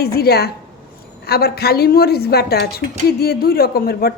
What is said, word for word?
জিরা, আবার খালি মরিচ বাটা, শুটকি দিয়ে দুই রকমের বটা।